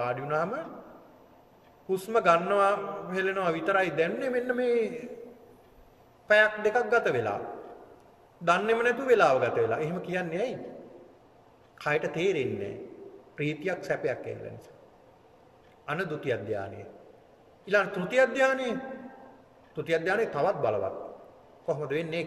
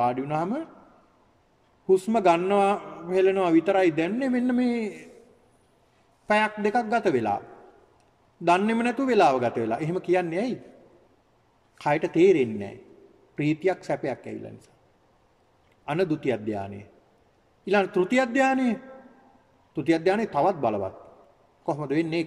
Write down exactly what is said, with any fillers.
වාඩි වුණාම හුස්ම ගන්නවා හෙලනවා විතරයි දැනන්නේ. මෙන්න මේ පැයක් දෙකක් ගත වෙලා. දන්නේම නැතුව වෙලාව ගත වෙලා. එහෙම කියන්නේ ඇයි? කයට තේරෙන්නේ නැහැ. ප්‍රීතියක් සැපයක් ඇවිල්ලා නිසා. අන ဒုတိ ය ධානය. ඊළඟ තෘතිය ධානය. තෘතිය ධානය තවත් බලවත්. කොහොමද වෙන්නේ?